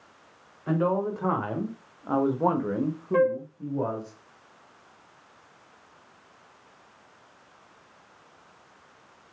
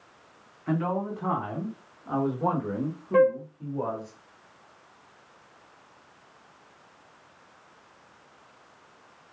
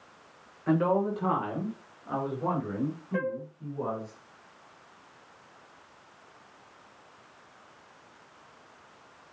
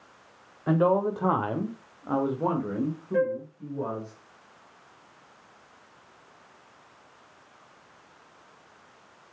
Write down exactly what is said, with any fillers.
And all the time, I was wondering who he was.